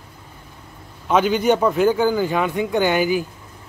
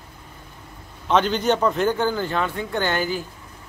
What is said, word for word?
ਅੱਜ ਵੀ ਜੀ ਆਪਾਂ ਫਿਰ ਘਰੇ ਨਿਸ਼ਾਨ ਸਿੰਘ ਘਰੇ ਆਏ ਜੀ।